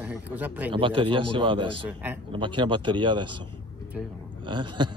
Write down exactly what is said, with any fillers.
Cosa prendi? La batteria si va adesso. Eh? La macchina batteria adesso. Sì. Eh?